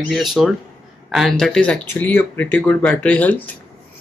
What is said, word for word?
years old, and that is actually a pretty good battery health.